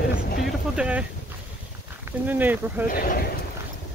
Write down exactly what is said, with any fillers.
It's a beautiful day in the neighborhood.